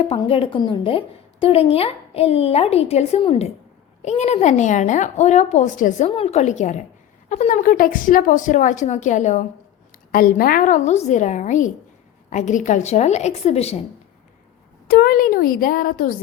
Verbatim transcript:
പങ്കെടുക്കുന്നുണ്ട് തുടങ്ങിയ എല്ലാ ഡീറ്റെയിൽസും ഉണ്ട്. ഇങ്ങനെ തന്നെയാണ് ഓരോ പോസ്റ്റേഴ്സും ഉൾക്കൊള്ളിക്കാറ്. അപ്പം നമുക്ക് ടെക്സ്റ്റിലെ പോസ്റ്റർ വായിച്ചു നോക്കിയാലോ. അൽ മഅറദു സിറാഇ, അഗ്രികൾച്ചറൽ എക്സിബിഷൻ. തുഅ്ലിനു ഇദാറത്തു